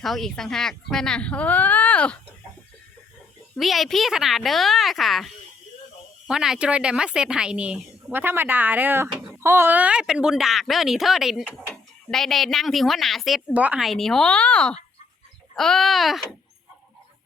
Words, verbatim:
เขาอีกสังหากแม่น่ะเออ วี ไอ พี ขนาดเด้อค่ะหัวหน้าจอยได้มาเซตให้นี่ว่าธรรมดาเด้อโอ้เอ้ยเป็นบุญดากเด้อนี่เธอได้ได้ได้นั่งที่หัวหน้าเซตเบาะให้นี่โอ้เออ